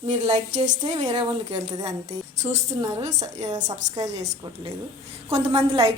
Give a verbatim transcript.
మీరు లైక్ చేస్తే వేరే వాళ్ళకి వెళ్తుంది అంతే. చూస్తున్నారు, సబ్స్క్రైబ్ చేసుకోవట్లేదు కొంతమంది. లైక్